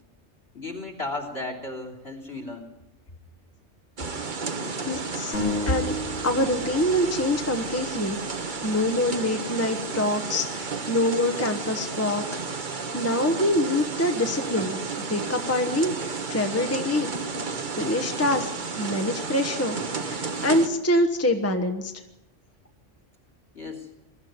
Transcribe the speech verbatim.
Give me tasks that uh, helps me learn. Yes, and our routine will change completely. No more late night talks, no more campus walk. Now we need the discipline. Wake up early, travel daily, finish tasks, manage pressure, and still stay balanced. Yes,